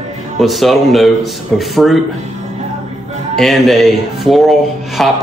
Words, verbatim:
with subtle notes of fruit and a floral hop